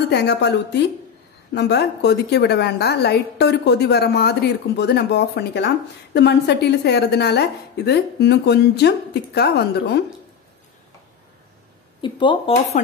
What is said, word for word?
தேங்காய் ஊற்றி நம்ம கொதிக்க விட வேண்டாம். லைட்டா ஒரு கொதி வர மாதிரி இருக்கும்போது நம்ம ஆஃப் பண்ணிக்கலாம். இது மண் சட்டியில செய்யறதுனால இது இன்னும் கொஞ்சம் திக்கா வந்துடும். இப்போ ஆஃப்